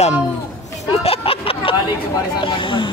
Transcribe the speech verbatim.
Kembali ke barisan teman-teman.